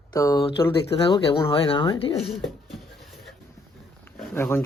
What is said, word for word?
তো চলো দেখতে থাকো কেমন হয় না হয়, ঠিক আছে। এখন